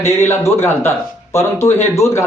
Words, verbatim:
डेअरीला दूध घालतात, परंतु हे दूध